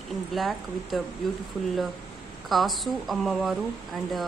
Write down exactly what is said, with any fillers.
in black with a beautiful uh, Kasu Ammavaru and uh,